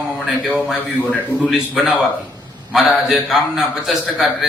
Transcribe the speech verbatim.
મને કહેવામાં આવ્યું અને ટુ ડુ લિસ્ટ બનાવવાથી મારા જે કામના પચાસ ટકા